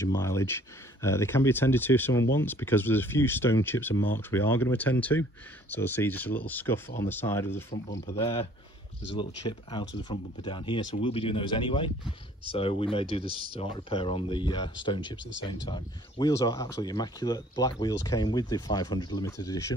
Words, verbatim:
mileage. Uh, they can be attended to if someone wants, because there's a few stone chips and marks we are going to attend to. So you'll see just a little scuff on the side of the front bumper there. There's a little chip out of the front bumper down here, so we'll be doing those anyway. So we may do this start repair on the uh, stone chips at the same time. Wheels are absolutely immaculate. Black wheels came with the five hundred limited edition.